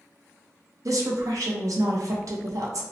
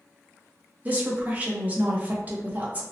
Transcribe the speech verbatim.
This repression was not effected without